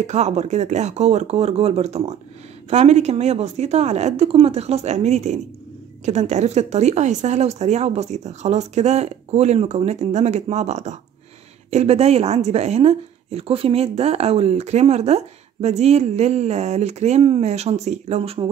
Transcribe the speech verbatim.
كعبر كده تلاقيها كور كور جوه البرطمان. فاعملي كميه بسيطه على قدك وما تخلص اعملي تاني كده. انت عرفت الطريقه، هي سهله وسريعه وبسيطه. خلاص كده كل المكونات اندمجت مع بعضها. البدايل عندي بقى هنا الكوفي ميت ده او الكريمر ده بديل للكريم شانتيه لو مش موجود